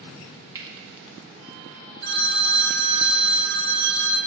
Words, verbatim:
(no speech)